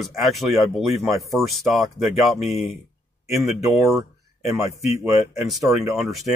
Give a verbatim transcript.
was actually, I believe, my first stock that got me in the door and my feet wet and starting to understand